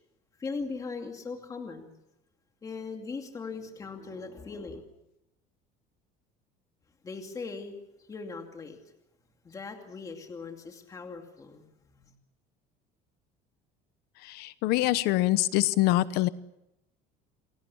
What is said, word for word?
Feeling behind is so common, and these stories counter that feeling. They say, you're not late. That reassurance is powerful. Reassurance does not eliminate